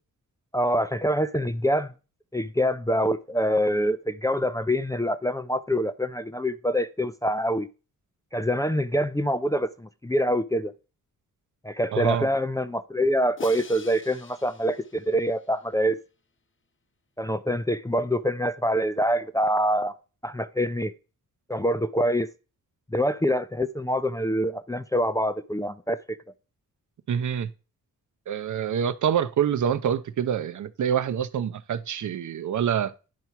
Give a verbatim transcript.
اه عشان كده بحس ان الجاب الجاب او الف- آه، في الجوده ما بين الافلام المصري والافلام الاجنبي بدات توسع قوي. كان زمان الجاب دي موجوده بس مش كبيره قوي كده. يعني كانت اه. الافلام المصريه كويسه زي فيلم مثلا ملاك اسكندريه بتاع احمد عز، كان اوثنتيك. برضه فيلم اسف على الازعاج بتاع احمد حلمي كان برضه كويس. دلوقتي لا، تحس ان معظم الافلام شبه بعض كلها ما فيهاش فكره. مهم. آه، يعتبر كل زي ما انت قلت كده، يعني تلاقي واحد اصلا ما اخدش ولا